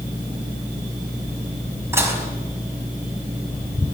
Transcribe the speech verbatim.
(no speech)